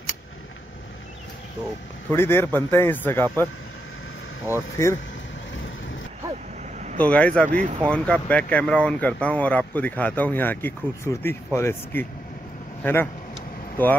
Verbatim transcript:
तो थोड़ी देर बनते हैं इस जगह पर और फिर। तो गाइज अभी फ़ोन का बैक कैमरा ऑन करता हूँ और आपको दिखाता हूँ यहाँ की खूबसूरती फॉरेस्ट की, है ना। तो आप